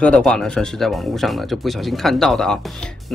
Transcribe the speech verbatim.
车的话呢，算是在网络上呢就不小心看到的啊。